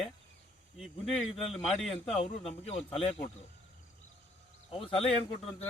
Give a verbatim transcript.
ಈ ಗುಂಡಿ ಇದರಲ್ಲಿ ಮಾಡಿ ಅಂತ ಅವರು ನಮಗೆ ಒಂದು ಸಲಹೆ ಕೊಟ್ಟರು. ಅವ್ರು ಸಲಹೆ ಏನು ಕೊಟ್ಟರು ಅಂತ